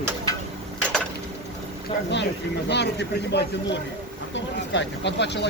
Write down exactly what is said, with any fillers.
На руки принимайте ноги. Потом опускайте. По два человека.